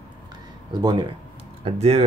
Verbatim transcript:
אז בואו נראה. הדרך